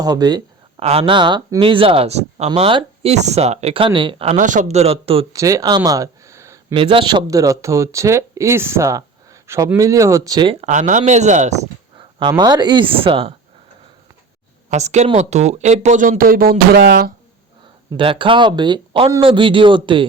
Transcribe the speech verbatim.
হবে আনা মেজাজ, আমার ইচ্ছা। এখানে আনা শব্দের অর্থ হচ্ছে আমার, মেজাজ শব্দের অর্থ হচ্ছে ইচ্ছা, সব মিলিয়ে হচ্ছে আনা মেজাজ, আমার ইচ্ছা। আজকের মতো এই পর্যন্তই বন্ধুরা, দেখা হবে অন্য ভিডিওতে।